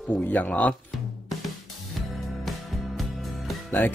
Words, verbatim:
不一样了啊。来